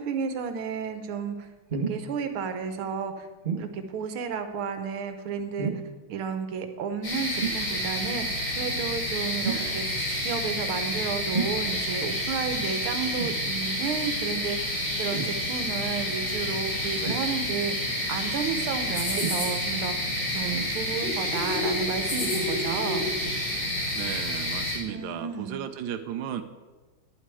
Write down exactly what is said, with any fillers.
내비게이션은 좀 이렇게 음? 소위 말해서 음? 이렇게 보세라고 하는 브랜드 음? 이런 게 없는 제품보다는 그래도 좀 이렇게 기업에서 만들어 놓은 이제 오프라인 매장도 있는 브랜드 그런 제품을 위주로 구입을 하는 게 안전성 면에서 좀 더 좀 좋은 거다라는 말씀이신 거죠? 네, 맞습니다. 보세 음. 같은 제품은